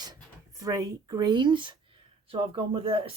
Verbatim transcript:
three greens. So I've gone with a